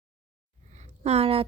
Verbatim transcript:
আর